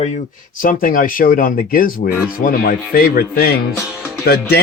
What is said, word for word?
you something I showed on the GizWiz, one of my favorite things, the